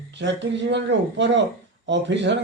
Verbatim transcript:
ଚାକିରି ଜୀବନରେ ଉପର ଅଫିସର